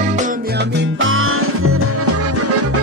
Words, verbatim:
(no speech)